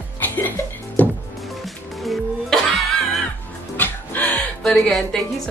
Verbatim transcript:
But again, thank you so